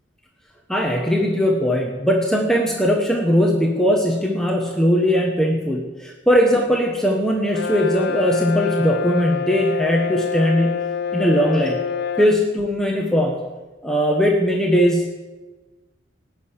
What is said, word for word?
I agree with your point, but sometimes corruption grows because systems are slowly and painful. For example, if someone needs to exam a simple document, they had to stand in a long line, fill too many forms, uh, wait many days,